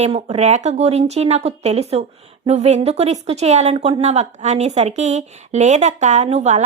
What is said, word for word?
ఏమో రేఖ గురించి నాకు తెలుసు, నువ్వెందుకు రిస్క్ చేయాలనుకుంటున్నావు అనేసరికి, లేదక్క నువ్వు అలా